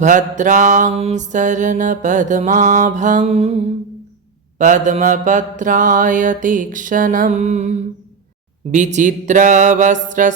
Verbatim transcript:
भद्रां शरणपद्माभं पद्मपत्राय तीक्ष्णं विचित्रवस्त्र